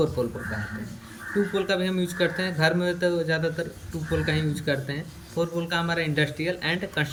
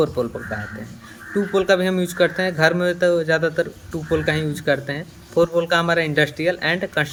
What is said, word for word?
Four pole पोल का आते हैं। टू पोल का भी हम यूज करते हैं, घर में तो ज़्यादातर टू पोल का ही यूज करते हैं। फोर पोल का हमारा इंडस्ट्रियल एंड